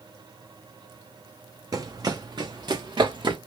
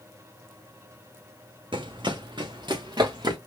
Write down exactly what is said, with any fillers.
(no speech)